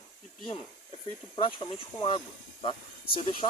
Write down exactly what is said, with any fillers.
Pepino é feito praticamente com água, tá? Você deixar